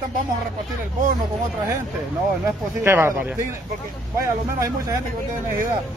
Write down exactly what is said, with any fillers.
Vamos a repartir el bono con otra gente. No, no es posible. Qué barbaridad. Porque, vaya, a lo menos hay mucha gente que no tiene necesidad.